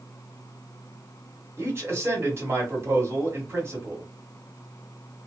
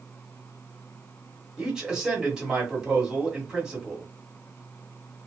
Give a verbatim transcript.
Each assented to my proposal in principle.